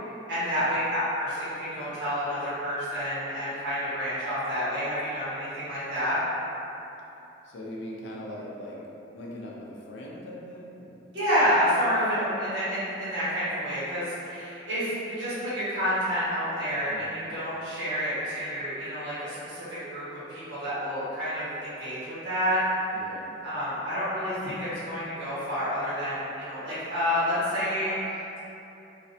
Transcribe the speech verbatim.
And that way that person can go tell another person and kinda branch off that way. Have you done anything like that? So you mean kinda like like linking up with a friend type thing? Yeah, sort of in a in that in in that kind of a way, 'cause if you just put your content out there and you don't share it to, you know, like, a specific group of people that will kind of engage with that, Yeah. um, I don't really think it's going to go far other than, you know, like, uh, let's say